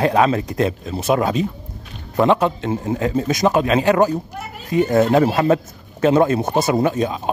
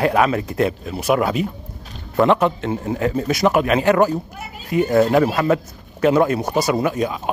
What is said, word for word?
الهيئه العامه للكتاب المصرح به، فنقد مش نقد يعني قال رايه في نبي محمد، كان راي مختصر ورأي